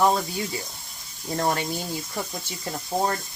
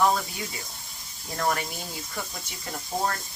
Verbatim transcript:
all of you do. You know what I mean? You cook what you can afford.